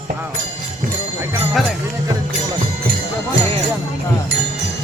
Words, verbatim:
ऐका ना,